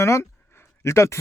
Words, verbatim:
는 일단 두